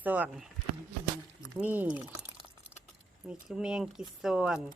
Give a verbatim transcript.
ส่วนนี่นี่คือแมงกีส่วน